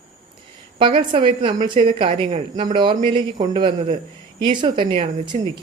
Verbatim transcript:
പകൽ സമയത്ത് നമ്മൾ ചെയ്ത കാര്യങ്ങൾ നമ്മുടെ ഓർമ്മയിലേക്ക് കൊണ്ടുവന്നത് ഈശോ തന്നെയാണെന്ന് ചിന്തിക്കും.